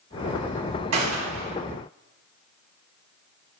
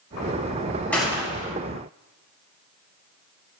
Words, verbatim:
(no speech)